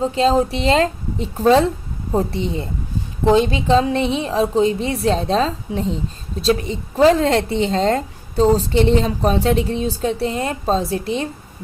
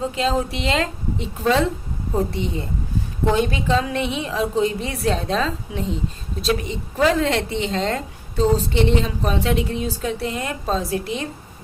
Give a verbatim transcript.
वो क्या होती है, इक्वल होती है। कोई भी कम नहीं और कोई भी ज़्यादा नहीं। तो जब इक्वल रहती है तो उसके लिए हम कौन सा डिग्री यूज़ करते हैं, पॉजिटिव